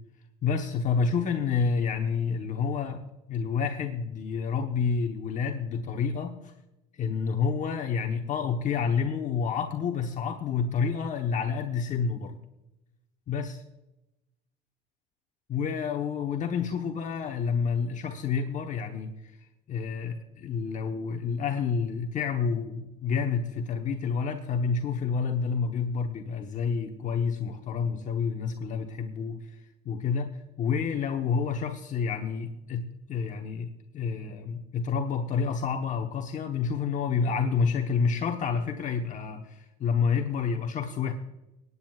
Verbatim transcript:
بس فبشوف ان يعني اللي هو الواحد يربي الولاد بطريقة ان هو يعني اه اوكي علمه وعاقبه، بس عاقبه بالطريقة اللي على قد سنه برضه. بس و... و- وده بنشوفه بقى لما الشخص بيكبر يعني. آه، لو الأهل تعبوا جامد في تربية الولد، فبنشوف الولد ده لما بيكبر بيبقى ازاي كويس ومحترم وسوي والناس كلها بتحبه وكده. ولو هو شخص يعني ات- يعني آه، اتربى بطريقة صعبة أو قاسية، بنشوف إن هو بيبقى عنده مشاكل. مش شرط على فكرة يبقى لما يكبر يبقى شخص وحش.